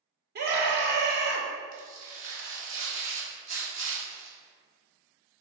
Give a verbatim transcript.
(no speech)